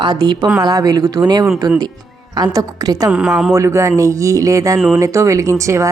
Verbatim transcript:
ఆ దీపం అలా వెలుగుతూనే ఉంటుంది. అంతకు క్రితం మామూలుగా నెయ్యి లేదా నూనెతో వెలిగించేవారు.